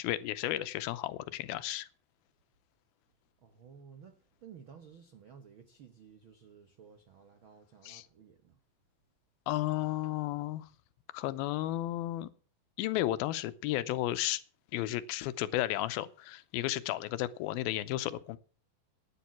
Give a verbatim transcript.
为也是为了学生好，我的评价是。哦，那那你当时是什么样子一个契机，就是说想要来到加拿大读研呢？嗯，可能因为我当时毕业之后是有是是准备了两手，一个是找了一个在国内的研究所的工